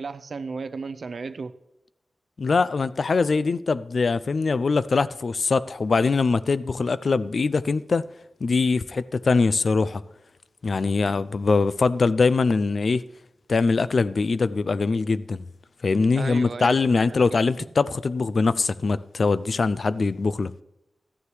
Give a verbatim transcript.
الأحسن وهي كمان صنعته. لا، ما انت حاجة زي دي انت بد- يعني فاهمني، بقول لك طلعت فوق السطح، وبعدين لما تطبخ الأكلة بإيدك انت، دي في حتة تانية الصراحة. يعني ب- ب- بفضل دايما ان ايه، تعمل أكلك بإيدك بيبقى جميل جدا. فاهمني، لما أيوه أيوه. تتعلم يعني انت لو اتعلمت الطبخ تطبخ بنفسك، ما توديش عند حد يطبخ لك.